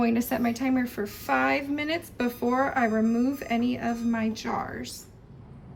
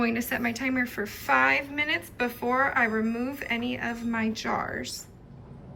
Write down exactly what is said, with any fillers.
I'm going to set my timer for five minutes before I remove any of my jars.